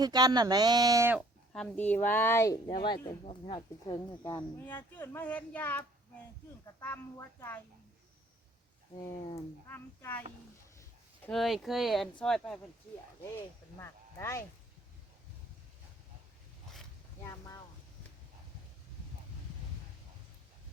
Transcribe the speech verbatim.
คือกันน่ะแล้วทำดีไว้เดี๋ยวไว้เป็นพ่อพี่น้องเป็นเชิงคือกันเมียจืดมาเห็นยาแม่จืดกระตำหัวใจแม่ตำใจเคยเคยอันซอยไปเป็นเชี่ยเด้เป็นหมักได้ยาเมา